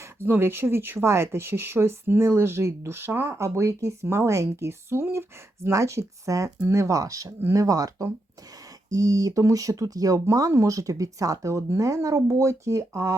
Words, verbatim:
Знову, якщо відчуваєте, що щось не лежить душа, або якийсь маленький сумнів, значить це не ваше, не варто. І тому що тут є обман, можуть обіцяти одне на роботі, а